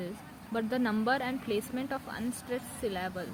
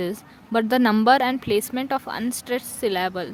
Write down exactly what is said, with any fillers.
but the number and placement of unstressed syllable.